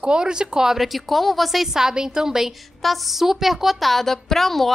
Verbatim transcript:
couro de cobra, que como vocês sabem também tá super cotada pra moda.